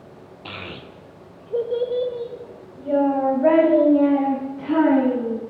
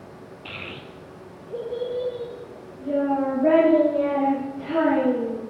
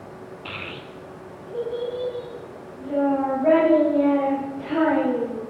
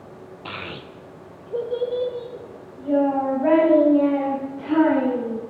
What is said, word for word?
You're running out of time.